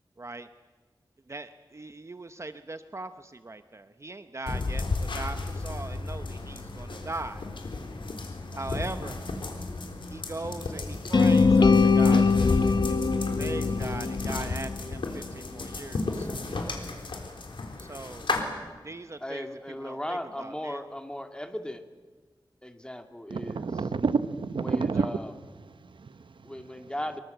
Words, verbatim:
right? That you would say that that's prophecy right there. He ain't died yet, but God saw and know that he's gonna die. However, he goes and he prays unto God, and begs God, and God asks him fifteen more years. So these are things hey, that people don't think about. A more a more evident example is when uh, when when God